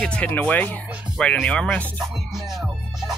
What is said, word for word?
It's hidden away right in the armrest.